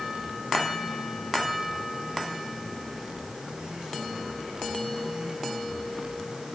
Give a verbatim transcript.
(no speech)